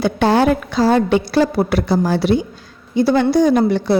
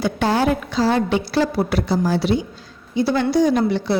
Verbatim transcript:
இந்த tarot card டெக்கில் போட்டிருக்க மாதிரி இது வந்து நம்மளுக்கு